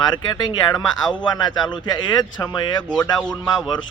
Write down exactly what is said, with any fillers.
Marketing યાર્ડમાં આવવાના ચાલુ થયા. એ જ સમયે ગોડાઉનમાં વર્ષો